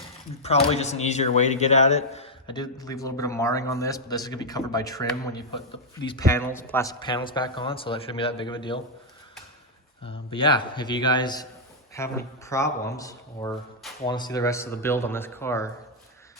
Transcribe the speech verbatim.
probably just an easier way to get at it. I did leave a little bit of marring on this, but this is gonna be covered by trim when you put the, these panels, plastic panels back on, so that shouldn't be that big of a deal. Um, but yeah, if you guys have any problems or want to see the rest of the build on this car,